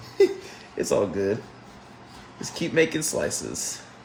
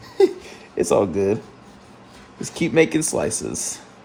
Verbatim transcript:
It's all good. Just keep making slices.